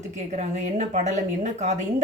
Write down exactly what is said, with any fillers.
கேட்குறாங்க, என்ன படலம், என்ன காதை, இந்த